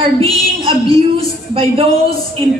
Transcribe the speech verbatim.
are being abused by those in